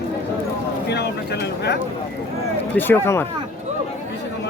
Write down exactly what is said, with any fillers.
কি নাম আপনার চ্যানেল ভাইয়া? কৃষি ও খামার। কৃষি খামার